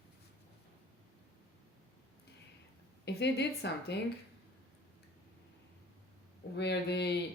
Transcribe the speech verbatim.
If they did something where they